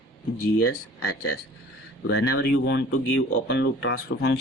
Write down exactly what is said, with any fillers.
G S H S. Whenever you want to give open loop transfer function